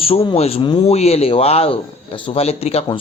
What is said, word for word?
consumo es muy elevado. La estufa eléctrica consume